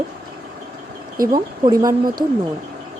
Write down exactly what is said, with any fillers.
এবং পরিমাণ মতো নুন।